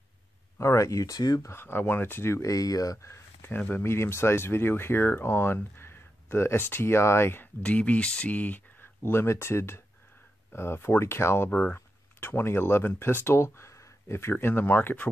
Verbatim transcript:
All right, YouTube, I wanted to do a uh, kind of a medium-sized video here on the S T I D V C limited uh, forty caliber twenty eleven pistol. If you're in the market for